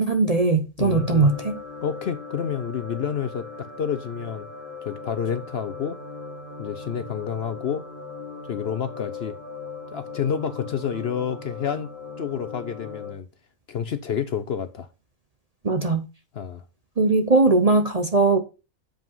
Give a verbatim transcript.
한데 넌 어떤 거 같아? 음, 오케이. 그러면 우리 밀라노에서 딱 떨어지면 저기 바로 렌트하고 이제 시내 관광하고 저기 로마까지 딱 제노바 거쳐서 이렇게 해안 쪽으로 가게 되면은 경치 되게 좋을 것 같다. 맞아. 아, 그리고 로마 가서